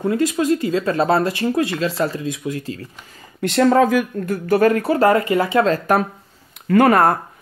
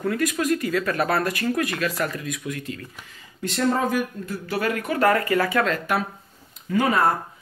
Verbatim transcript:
alcuni dispositivi e per la banda cinque gigahertz altri dispositivi. Mi sembra ovvio dover ricordare che la chiavetta non ha